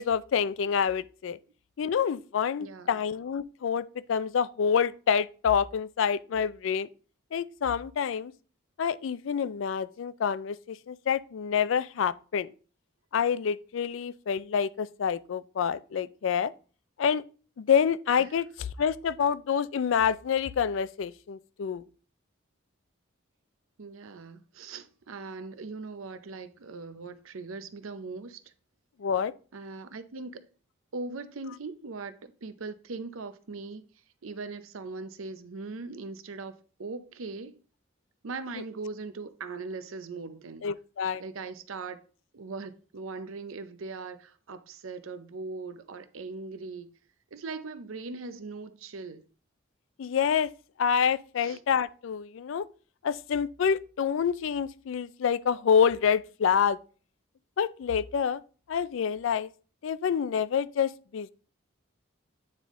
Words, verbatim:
of thinking, I would say. You know, one Yeah. tiny thought becomes a whole TED talk inside my brain. Like sometimes I even imagine conversations that never happened. I literally felt like a psychopath, like, yeah. And then I get stressed about those imaginary conversations too. Yeah. And you know what, like, uh, what triggers me the most? What? Uh, I think overthinking what people think of me, even if someone says hmm instead of okay, my mind goes into analysis mode then. Like I Exactly. start wo- wondering if they are upset or bored or angry. It's like my brain has no chill. Yes, I felt that too. You know, a simple tone change feels like a whole red flag. But later, I realized they were never just busy.